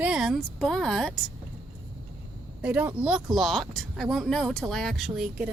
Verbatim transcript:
bins, but they don't look locked. I won't know till I actually get